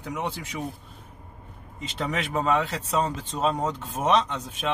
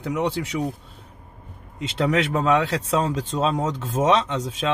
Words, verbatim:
אתם לא רוצים שהוא ישתמש במערכת סאונד בצורה מאוד גבוהה, אז אפשר